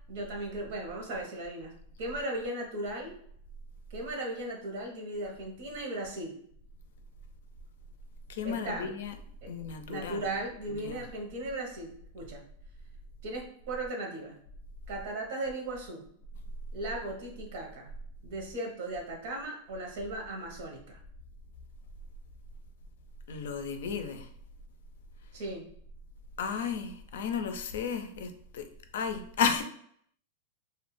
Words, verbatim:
Yo también creo, bueno, vamos a ver si la adivinas. ¿Qué maravilla natural, qué maravilla natural divide Argentina y Brasil? ¿Qué maravilla Está, natural? Natural divide yeah. Argentina y Brasil. Escucha, tienes cuatro alternativas. Cataratas del Iguazú, lago Titicaca, desierto de Atacama o la selva amazónica. Lo divide. Sí. Ay, ay, no lo sé. Estoy, ay.